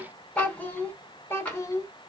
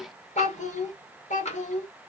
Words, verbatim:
Daddy, Daddy.